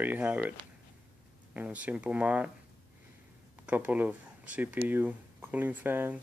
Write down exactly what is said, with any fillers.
There you have it, in a simple mod. Couple of C P U cooling fans.